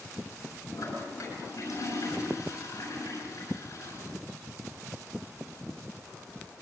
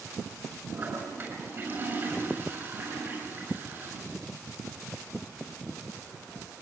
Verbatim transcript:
(no speech)